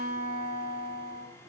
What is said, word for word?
(no speech)